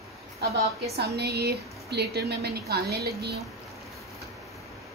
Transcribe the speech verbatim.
अब आपके सामने ये प्लेटर में मैं निकालने लगी हूँ।